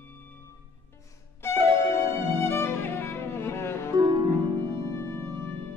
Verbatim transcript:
(no speech)